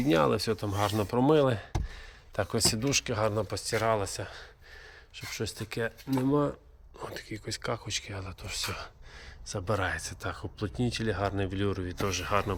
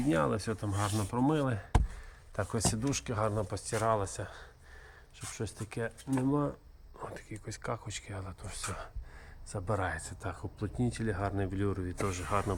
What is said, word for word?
Підняли, все там гарно промили. Так ось сідушки гарно постиралися. Щоб щось таке нема. Ось такі якось какочки, але то все забирається. Так, уплотнителі гарні велюрові, теж гарно